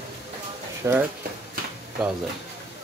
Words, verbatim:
shirt, trouser.